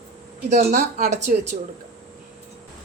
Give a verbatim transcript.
ഇതൊന്ന് അടച്ചു വെച്ച് കൊടുക്കാം.